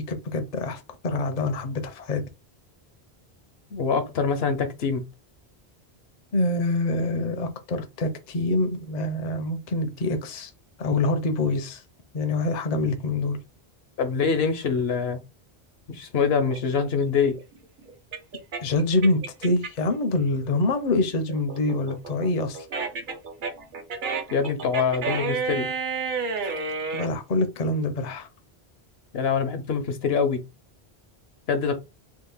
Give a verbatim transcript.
كانت بجد أكتر قعدة أنا حبيتها في حياتي. واكتر مثلا تاك تيم؟ آه، أكتر تاج تيم آه، ممكن الدي إكس أو الهاردي بويز، يعني واحد حاجة من الاتنين دول. طب ليه ليه مش ال مش اسمه ايه ده، مش الجادجمنت داي؟ جادجمنت دي يا عم، دول دول هم عملوا إيه جادجمنت دي ولا بتوع إيه أصلا؟ يا ابني بتوع دوم ميستري. بلح كل الكلام ده بلح. يعني انا بحب دوم ميستري قوي بجد.